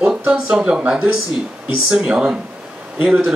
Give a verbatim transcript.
어떤 성경 만들 수 있으면 예를 들어